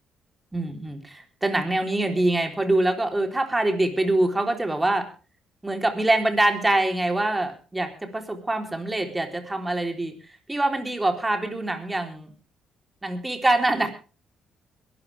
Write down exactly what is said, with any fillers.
อืม ๆ แต่หนังแนวนี้อะดีไง พอดูแล้วก็ เออ ถ้าพาเด็ก ๆ ไปดู เขาก็จะแบบว่า เหมือนกับมีแรงบันดาลใจไงว่า อยากจะประสบความสำเร็จ อยากจะทำอะไรดี ๆ พี่ว่ามันดีกว่าพาไปดูหนังอย่าง หนังตีกันน่ะ หนัง